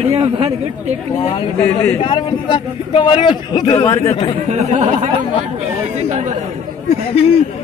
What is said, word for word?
मार के टेक ले ले यार कमर में कमर जाता है